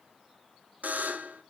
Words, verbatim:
(no speech)